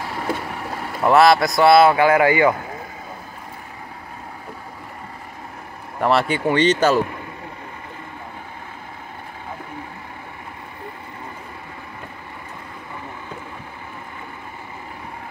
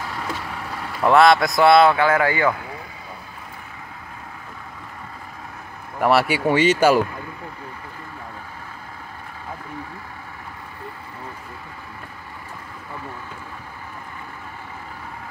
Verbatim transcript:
Olá pessoal, galera aí ó. Estamos aqui com o Ítalo.